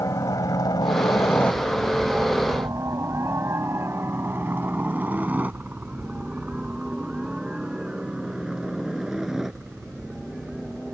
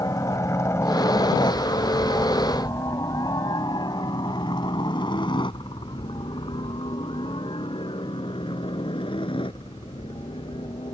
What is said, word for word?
(no speech)